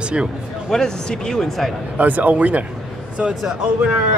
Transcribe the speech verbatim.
C P U. What is the C P U inside? Uh, it's an all-winner. So it's an all-winner